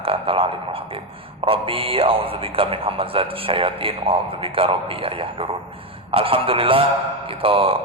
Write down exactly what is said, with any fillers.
Antal alimul hakim. Rabbi a'udzubika min hamazati syayatin wa a'udzubika rabbi ayahdurun. Alhamdulillah kita